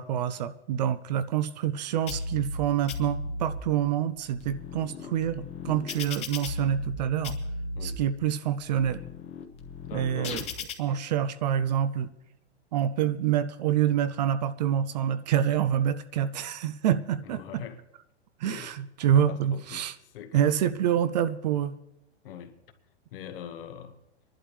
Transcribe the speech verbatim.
rapport à ça. Donc la construction, ce qu'ils font maintenant partout au monde, c'est de construire, comme tu mentionnais tout à l'heure, ce qui est plus fonctionnel. Et D'accord. on cherche par exemple, on peut mettre, au lieu de mettre un appartement de cent mètres carrés, on va mettre quatre. Ouais. Tu vois? Ah, trop. C'est Et c'est plus rentable pour eux. Oui. Mais euh,